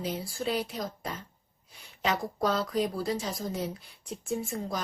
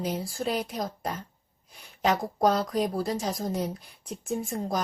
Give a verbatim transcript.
는 술에 태웠다. 야국과 그의 모든 자손은 집짐승과